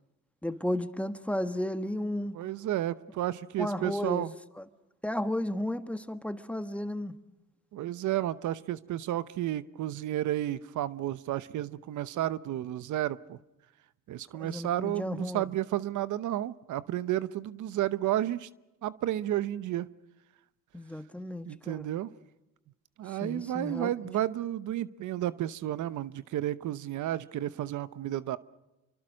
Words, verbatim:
Depois de tanto fazer ali um, Pois é, tu acha que um esse pessoal. arroz. Até arroz ruim a pessoa pode fazer, né, mano? Pois é, mano, tu acha que esse pessoal que cozinheiro aí famoso, tu acha que eles não começaram do, do zero, pô? Eles Fazendo começaram, comidinha não ruim. sabia fazer nada não. Aprenderam tudo do zero, igual a gente aprende hoje em dia, Exatamente, cara. entendeu? Aí Sim, sim, vai, vai, vai realmente. do, do empenho da pessoa, né, mano? De querer cozinhar, de querer fazer uma comida da